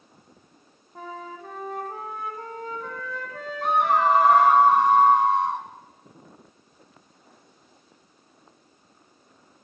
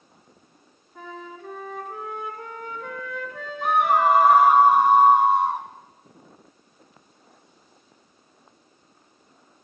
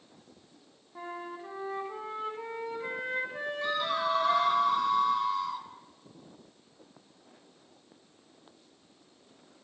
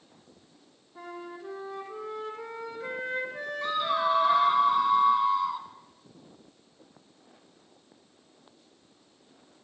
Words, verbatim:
(no speech)